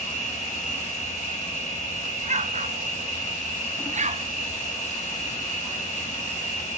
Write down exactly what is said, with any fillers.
(no speech)